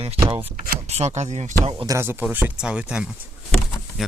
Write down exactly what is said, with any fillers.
Chciał, przy okazji bym chciał od razu poruszyć cały temat.